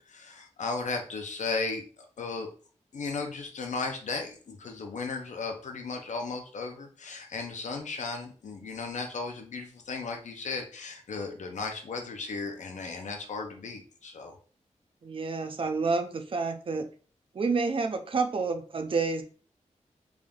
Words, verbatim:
I would have to say, uh, you know, just a nice day because the winter's uh, pretty much almost over and the sun's shining. and, You know, and that's always a beautiful thing. Like you said, the the nice weather's here, and and that's hard to beat. So Yes, I love the fact that we may have a couple of, of days